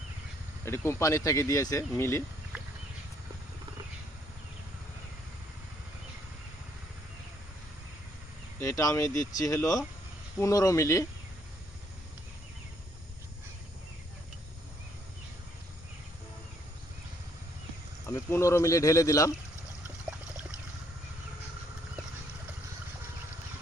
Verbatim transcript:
এটি কোম্পানি থেকে দিয়েছে মিলি। এটা আমি দিচ্ছি হলো পনেরো মিলি। আমি পনেরো মিলি ঢেলে দিলাম।